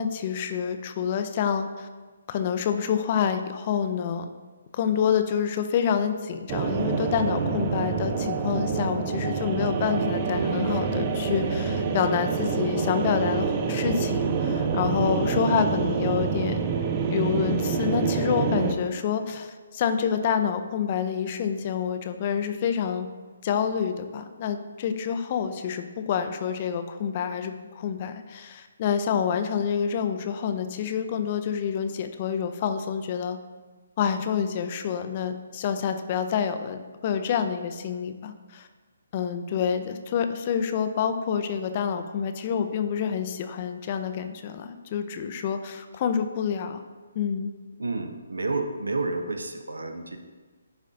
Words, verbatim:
那其实除了像可能说不出话以后呢，更多的就是说非常的紧张，因为都大脑空白的情况下，我其实就没有办法再很好的去表达自己想表达的事情，然后说话可能也有点语无伦次。那其实我感觉说，像这个大脑空白的一瞬间，我整个人是非常焦虑的吧。那这之后，其实不管说这个空白还是不空白，那像我完成了这个任务之后呢，其实更多就是一种解脱，一种放松，觉得哇，终于结束了，那希望下次不要再有了，会有这样的一个心理吧。嗯，对，所以所以说，包括这个大脑空白，其实我并不是很喜欢这样的感觉了，就只是说控制不了。嗯。嗯，没有没有人会喜欢这